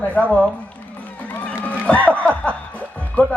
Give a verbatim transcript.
นะครับผม